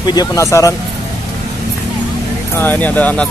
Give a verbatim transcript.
Video penasaran. Nah, ini ada anak